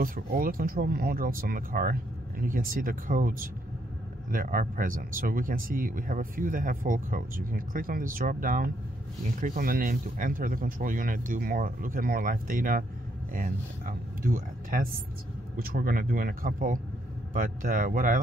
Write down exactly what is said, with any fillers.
Go through all the control modules on the car, and you can see the codes that are present. So we can see we have a few that have full codes. You can click on this drop down, you can click on the name to enter the control unit, do more, look at more live data, and um, do a test, which we're going to do in a couple. But uh, what I